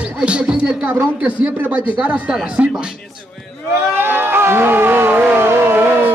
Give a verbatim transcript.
Hay que llegue el cabrón que siempre va a llegar hasta la cima.